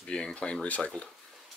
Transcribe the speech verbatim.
being plain recycled.